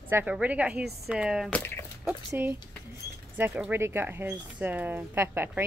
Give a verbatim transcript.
Zach already got his, uh, oopsie. Zach already got his uh, backpack, right?